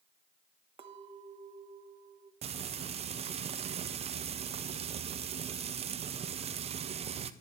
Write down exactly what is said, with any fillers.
(no speech)